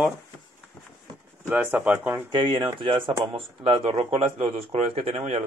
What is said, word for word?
La destapar con que viene, nosotros ya destapamos las dos rócolas, los dos colores que tenemos, ya los